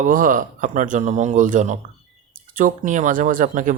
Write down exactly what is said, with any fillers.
আবহাওয়া আপনার জন্য মঙ্গলজনক। চোখ নিয়ে মাঝে মাঝে আপনাকে